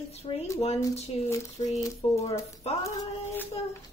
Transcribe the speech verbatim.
Three, one, two, three, four, five.